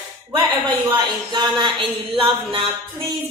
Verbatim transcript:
wherever you are in Ghana and you love N A B, please